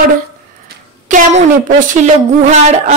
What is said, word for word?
কেমনে পশিল গুহার